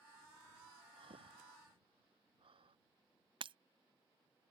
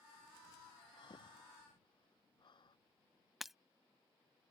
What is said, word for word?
(no speech)